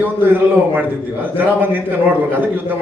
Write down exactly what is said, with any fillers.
ಒಂದು ಇದರಲ್ಲೂ ಮಾಡ್ತಿರ್ತೀವಿ, ಜನ ಬಂದು ನಿಂತ್ಕೊಂಡು ನೋಡ್ಬೇಕು, ಅದಕ್ಕೆ ಯುದ್ಧ